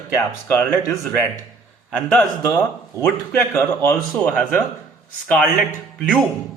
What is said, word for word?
cap scarlet is red, and thus the woodpecker also has a scarlet plume.